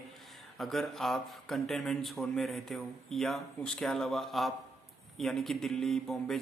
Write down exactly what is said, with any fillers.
अगर आप containment zone में रहते हो या उसके अलावा आप यानी कि दिल्ली, बॉम्बे